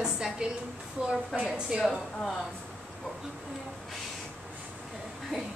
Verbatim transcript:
The second floor plan okay, too. So, um, okay. Okay.